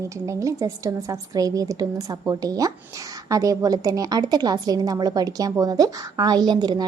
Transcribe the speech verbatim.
ിട്ടുണ്ടെങ്കിൽ just ഒന്ന് subscribe ചെയ്തിട്ടൊന്ന് support ചെയ്യുക. അതേപോലെ തന്നെ അടുത്ത ക്ലാസ്സിൽ ഇനി നമ്മൾ പഠിക്കാൻ പോകുന്നത് ആയില്യം തിരുനാൾ